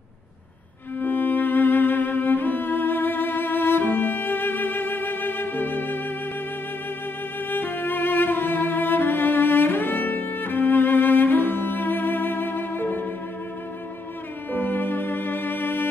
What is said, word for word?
(no speech)